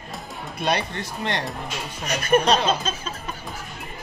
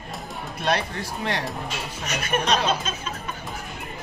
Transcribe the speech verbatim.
Life risk में है, मतलब उस समय समझ रहे हो।